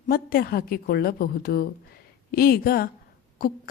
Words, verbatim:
ಮತ್ತೆ ಹಾಕಿಕೊಳ್ಳಬಹುದು. ಈಗ ಕುಕ್ಕರ್